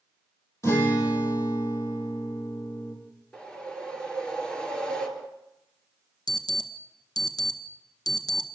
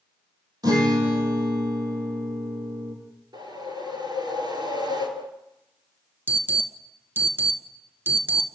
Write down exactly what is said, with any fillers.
(no speech)